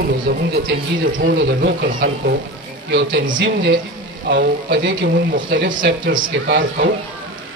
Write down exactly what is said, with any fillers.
نو زمونږ د تنګي د ټولو د لوکل خلکو یو تنظیم دی او په دې کې موږ مختلف سیکټرز کې کار کوو